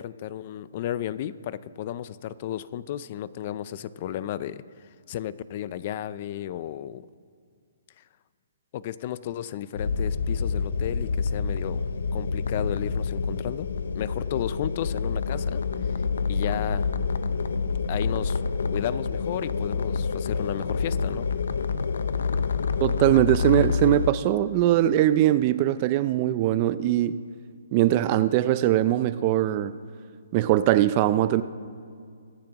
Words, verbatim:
rentar un, un Airbnb para que podamos estar todos juntos y no tengamos ese problema de se me perdió la llave o, o que estemos todos en diferentes pisos del hotel y que sea medio complicado el irnos encontrando. Mejor todos juntos en una casa y ya ahí nos cuidamos mejor y podemos hacer una mejor fiesta, ¿no? Totalmente, se me, se me pasó lo del Airbnb, pero estaría muy bueno y mientras antes reservemos mejor, mejor tarifa, vamos a tener